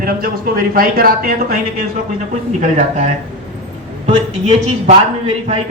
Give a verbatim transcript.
फिर हम जब उसको वेरीफाई कराते हैं तो कहीं ना कहीं उसका कुछ ना कुछ निकल जाता है। तो ये चीज बाद में वेरीफाई